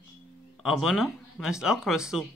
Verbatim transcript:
Obono? Mas okra soup.